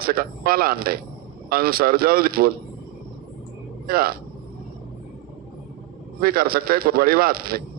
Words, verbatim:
c'est que malande अनुसार जल्दी बोल भी कर सकते हैं, कोई बड़ी बात नहीं।